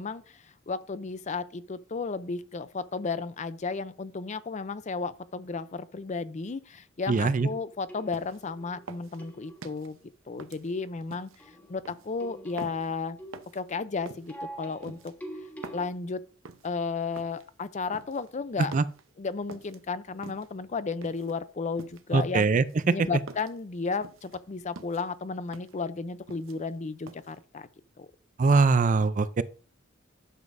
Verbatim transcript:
Memang waktu di saat itu tuh lebih ke foto bareng aja yang untungnya aku memang sewa fotografer pribadi, yang Iya iya. aku foto bareng sama temen-temenku itu, gitu. Jadi memang menurut aku ya oke-oke aja sih gitu kalau untuk lanjut, eee, acara tuh waktu itu nggak Heeh. nggak memungkinkan karena memang temenku ada yang dari luar pulau juga yang Oke. menyebabkan dia cepet bisa pulang atau menemani keluarganya untuk liburan di Yogyakarta gitu. Wow, oke.